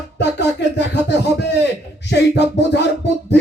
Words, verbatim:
টাকাকে দেখাতে হবে সেইটা বোঝার বুদ্ধি